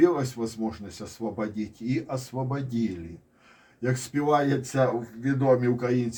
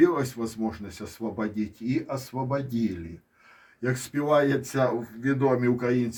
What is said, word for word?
Появилась возможность освободить і освободили. Як співається в відомій українській